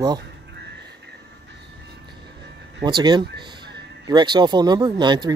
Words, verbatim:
Well, once again, direct cell phone number nine three